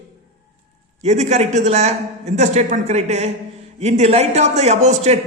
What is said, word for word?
எது கரெக்ட்? இதுல எந்த statement correct? In the light of the above statement